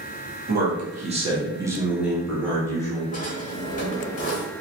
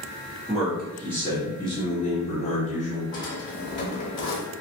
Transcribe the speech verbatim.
Mark, he said, using the name Bernard usually.